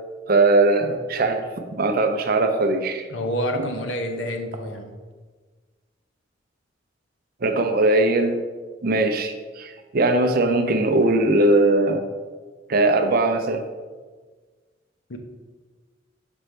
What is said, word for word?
فمش عارف، ما مش هعرفها دي. هو رقم قليل ده انت يعني. رقم قليل، ماشي. يعني مثلا ممكن نقول آه، تا- أربعة مثلا.